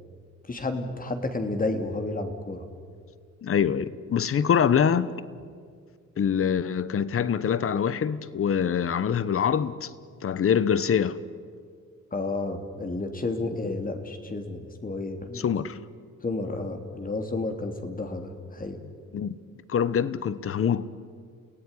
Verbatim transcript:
مفيش حد حتى كان مضايقه وهو بيلعب الكورة. ايوه ايوه، بس في كرة قبلها اللي كانت هجمة ثلاثة على واحد وعملها بالعرض بتاعت الإيريك جارسيا. اه اللي تشيزني إيه، لا مش تشيزني، اسمه ايه؟ سمر. سومر، اه اللي هو سومر كان صدها ده، ايوه. الكرة بجد كنت هموت